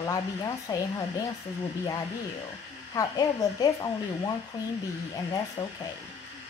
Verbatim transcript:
Like Beyonce and her dancers would be ideal. However, there's only one Queen Bee, and that's okay.